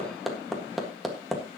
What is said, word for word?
(no speech)